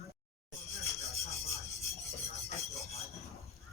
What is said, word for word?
(no speech)